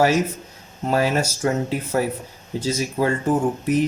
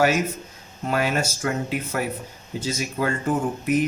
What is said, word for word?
five minus twenty-five, which is equal to rupees